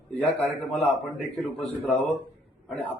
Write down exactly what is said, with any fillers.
या कार्यक्रमाला आपण देखील उपस्थित राहावं आणि